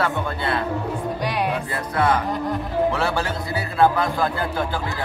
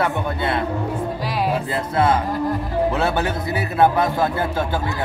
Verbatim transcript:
Pokoknya. It's the best. Biasa. Boleh balik ke sini, kenapa? Soalnya cocok di